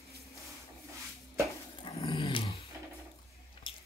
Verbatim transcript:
(no speech)